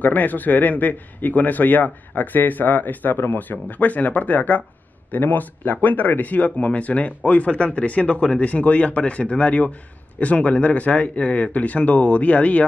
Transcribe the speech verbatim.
carnet de socio adherente y con eso ya accedes a esta promoción. Después, en la parte de acá tenemos la cuenta regresiva. Como mencioné, hoy faltan trescientos cuarenta y cinco días para el centenario. Es un calendario que se va eh, actualizando día a día.